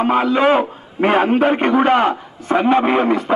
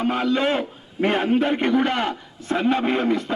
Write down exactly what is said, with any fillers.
గ్రామాల్లో మీ అందరికీ కూడా సన్న బియ్యం ఇస్తారు.